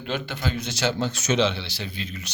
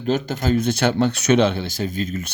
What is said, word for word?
dört defa yüze çarpmak şöyle arkadaşlar, virgül